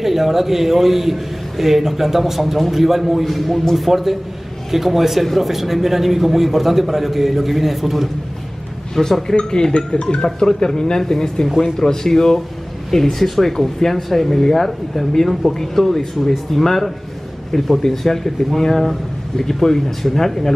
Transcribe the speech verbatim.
Y la verdad que hoy eh, nos plantamos contra un rival muy, muy, muy fuerte, que como decía el profe, es un envío anímico muy importante para lo que, lo que viene de futuro. Profesor, ¿cree que el, el factor determinante en este encuentro ha sido el exceso de confianza de Melgar y también un poquito de subestimar el potencial que tenía el equipo de Binacional en